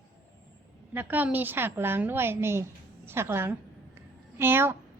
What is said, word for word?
แล้วก็มีฉากหลังด้วยนี่ฉากหลังแอล